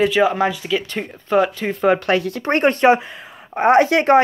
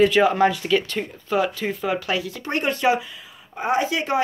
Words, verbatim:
I managed to get two third, two third places. It's a pretty good show. Uh, that's it, guys.